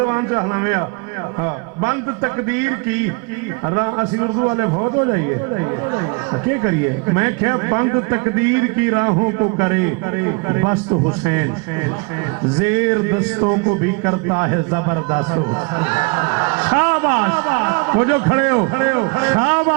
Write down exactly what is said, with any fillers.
बंद तकदीर की असी उर्दू वाले बहुत हो जाइए क्या करिए। मैं क्या बंद तकदीर की राहों को करे बस्त हुसैन, जेर दस्तों को भी करता है जबरदस्त। शाबाश वो जो खड़े हो शाबाश।